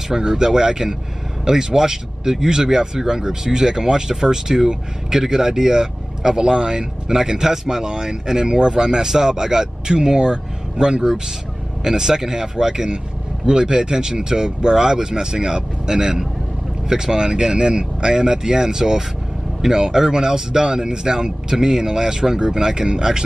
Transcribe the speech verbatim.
run group. That way I can at least watch the, usually we have three run groups, so usually I can watch the first two, get a good idea of a line, then I can test my line, and then wherever I mess up, I got two more run groups in the second half where I can really pay attention to where I was messing up and then fix my line again. And then I am at the end, so if you know everyone else is done and it's down to me in the last run group and I can actually